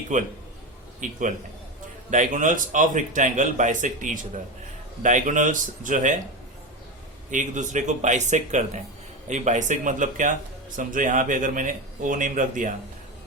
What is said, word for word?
Equal equal है। Diagonals of rectangle bisect each other, diagonals जो है एक दूसरे को बाइसेक्ट करते हैं। ये बाइसेक्ट मतलब क्या, समझो यहाँ पे अगर मैंने ओ नेम रख दिया